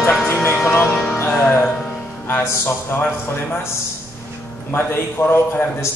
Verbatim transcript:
تقدیم میکنم از ساخته‌های خودم است. اومده این کارو قرار